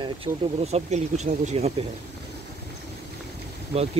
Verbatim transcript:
छोटे बड़ों सबके लिए कुछ ना कुछ यहाँ पे है। बाकी